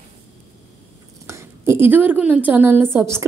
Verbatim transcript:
ಇದುವರೆಗೂ ನನ್ನ ಚಾನಲ್ನ ಸಬ್ಸ್ಕ್ರೈಬ್